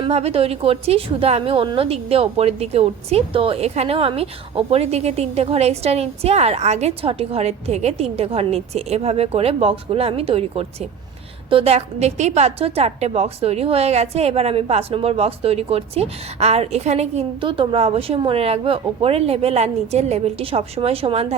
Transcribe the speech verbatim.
ভাবে তৈরি করছি, শুধু আমি অন্য দিক দিয়ে ওপরের দিকে উঠছি। তো এখানেও আমি ওপরের দিকে তিনটে ঘর এক্সট্রা নিচ্ছি আর আগের ছটি ঘরের থেকে তিনটে ঘর নিচ্ছি। এভাবে করে বক্সগুলো আমি তৈরি করছি। তো দেখ দেখতেই পাচ্ছ চারটে বক্স তৈরি হয়ে গেছে। এবার আমি পাঁচ নম্বর বক্স তৈরি করছি। আর এখানে কিন্তু তোমরা অবশ্যই মনে রাখবে ওপরের লেভেল আর নিচের লেভেলটি সবসময় সমান থাকে।